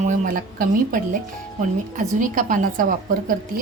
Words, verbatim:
त्यामुळे मला कमी पडले म्हणून मी अजून एका पानाचा वापर करते.